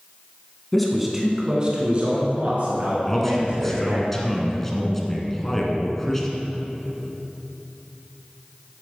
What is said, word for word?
This was too close to his own thoughts about Bob's foul tongue has almost made Pliable a Christian.